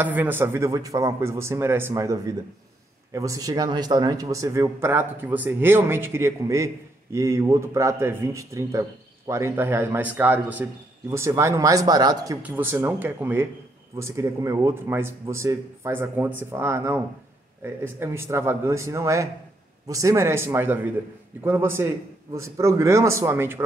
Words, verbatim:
Tá vivendo essa vida, eu vou te falar uma coisa, você merece mais da vida. É você chegar no restaurante e você ver o prato que você realmente queria comer e o outro prato é vinte, trinta, quarenta reais mais caro e você, e você vai no mais barato que o que você não quer comer, você queria comer outro, mas você faz a conta e você fala, ah, não, é, é uma extravagância, e não é. Você merece mais da vida. E quando você, você programa a sua mente para